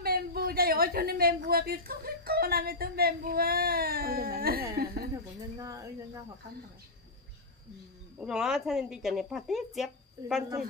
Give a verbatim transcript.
Bamboo đây ôi cho nên bamboo cái con cái con làm cái tấm bamboo à. Ôi mà nó nó cũng nhân ra ơi nhân ra khó khăn rồi. Ủa nó cho nên đi cho nên phát tiết dẹp ban tiết